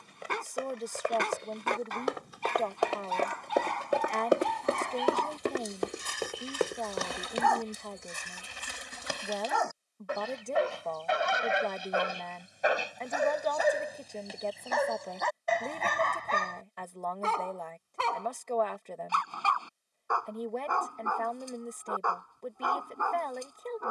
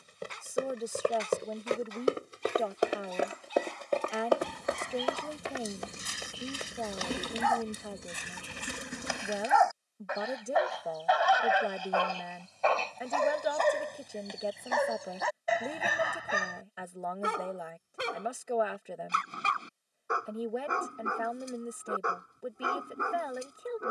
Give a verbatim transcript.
sore distressed when he would weep, doth howl, and, strangely tame, these prowl the Indian tiger's night. Well, but it didn't fall, replied the young man, and he went off to the kitchen to get some supper, leaving them to cry as long as they liked. I must go after them. And he went and found them in the stable, would be if it fell and killed